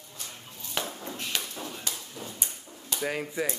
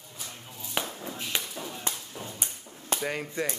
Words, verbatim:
Same thing.